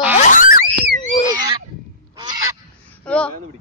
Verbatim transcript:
bro